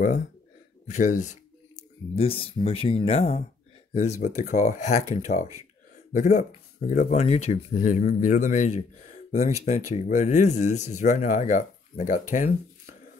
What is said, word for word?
Well, because this machine now is what they call Hackintosh. Look it up. Look it up on YouTube. It'll amaze you. But let me explain it to you. What it is is, is right now I got I got ten